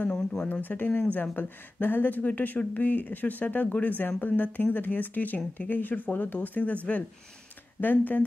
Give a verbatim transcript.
known to unknown. Setting an example. The health educator should be should set a good example in the things that he is teaching. Okay, he should follow those things as well. Then tenth